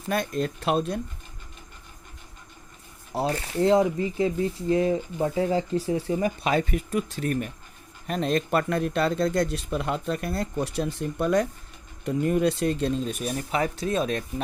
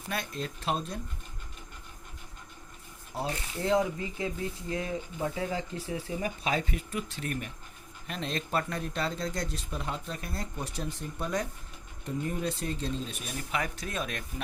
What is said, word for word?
कितना है eight thousand, और ए और बी के बीच ये बटेगा किस रेशियो में, फाइव इज टू थ्री में, है ना। एक पार्टनर रिटायर कर गया जिस पर हाथ रखेंगे, क्वेश्चन सिंपल है, तो न्यू रेशियो गेनिंग रेशियो यानी फाइव थ्री और एट।